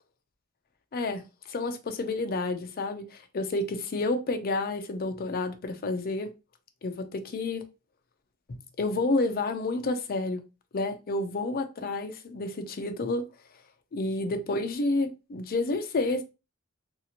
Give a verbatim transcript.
É, são as possibilidades, sabe. Eu sei que se eu pegar esse doutorado para fazer, eu vou ter que eu vou levar muito a sério, né, eu vou atrás desse título e depois de de exercer.